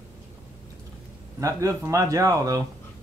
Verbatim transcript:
Not good for my jaw though.